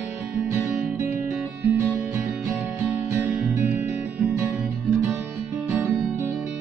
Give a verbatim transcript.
(no speech)